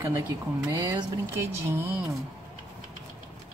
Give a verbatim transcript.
Ficando aqui com meus brinquedinhos.